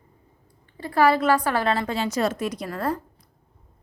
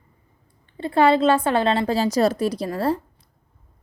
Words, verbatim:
ഒരു കാൽ ഗ്ലാസ് അളവിലാണ് ഇപ്പോൾ ഞാൻ ചേർത്തിരിക്കുന്നത്.